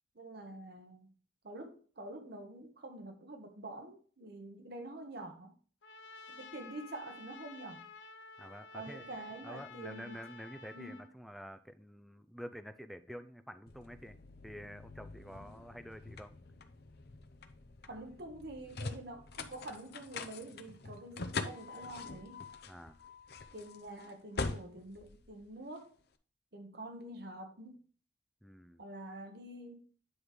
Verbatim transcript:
nên là có lúc có lúc nấu không thì nó cũng hơi bập bõm, vì những cái đấy nó hơi nhỏ, cái tiền đi chợ thì nó hơi nhỏ. À vâng, à, Còn thế những cái à, mà vâng. Nếu, nếu tiền nếu nếu như thế thì nói chung là cái, đưa tiền cho chị để tiêu những cái khoản lung tung ấy chị, thì ông chồng chị có hay đưa chị không? khoản lung tung thì thì nó không có khoản lung tung gì mấy, vì có cái gì ra thì đã lo đấy. À Tiền nhà, tiền sổ, tiền điện, tiền nước, tiền con đi học, ừ. hoặc là đi